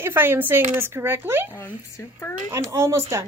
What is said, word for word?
if I am saying this correctly. I'm super. I'm almost done.